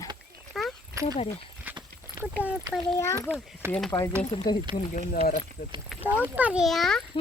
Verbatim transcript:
काय पर्या कुठे पर्या पेन पाहिजे असेल तर इथून घेऊन जा रस्त्यातून तो पर्या